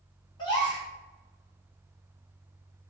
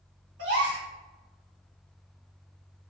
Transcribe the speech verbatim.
(no speech)